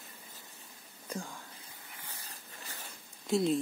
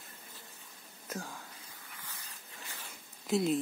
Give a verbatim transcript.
Так. Лілія.